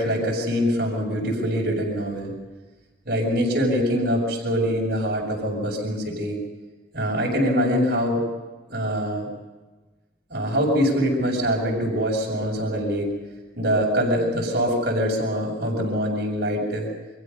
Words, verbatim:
like a scene from a beautifully written novel, like nature waking up slowly in the heart of a bustling city. Uh, I can imagine how uh, uh, how peaceful it must have been to watch swans on the lake. The color, the soft colors o- of the morning light